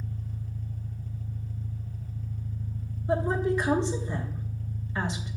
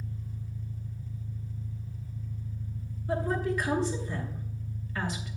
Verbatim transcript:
But what becomes of them? Asked